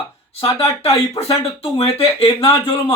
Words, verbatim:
ਸਾਡਾ ਢਾਈ ਪਰਸੈਂਟ ਧੂਏ ਤੇ ਇੰਨਾ ਜ਼ੁਲਮ